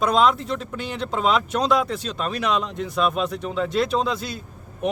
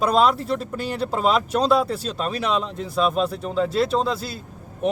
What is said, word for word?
ਪਰਿਵਾਰ ਦੀ ਜੋ ਟਿੱਪਣੀ ਹੈ, ਜੇ ਪਰਿਵਾਰ ਚਾਹੁੰਦਾ ਤਾਂ ਅਸੀਂ ਤਾਂ ਵੀ ਨਾਲ ਹਾਂ, ਜੇ ਇਨਸਾਫ ਵਾਸਤੇ ਚਾਹੁੰਦਾ, ਜੇ ਚਾਹੁੰਦਾ ਸੀ